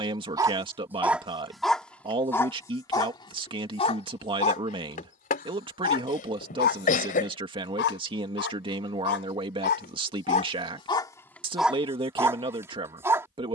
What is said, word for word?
clams were cast up by the tide, all of which eked out the scanty food supply that remained. It looked pretty hopeless, doesn't it, said Mister Fenwick as he and Mister Damon were on their way back to the sleeping shack. An instant later there came another tremor, but it was